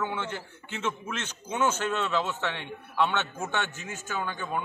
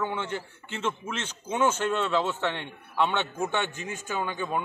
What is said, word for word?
মনে হচ্ছে, কিন্তু পুলিশ কোনো সেইভাবে ব্যবস্থা নেয়নি। আমরা গোটা জিনিসটা ওনাকে